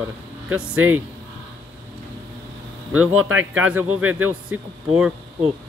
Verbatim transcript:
Cansei. Quando eu voltar em casa eu vou vender os cinco porcos.